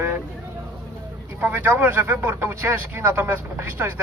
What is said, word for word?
I powiedziałbym, że wybór był ciężki, natomiast publiczność